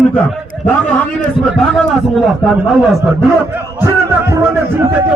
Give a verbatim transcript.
Dağıl hangi nesime dağıl nasıl ulaştı? Allah aşkına. Bunu çırında kurban et.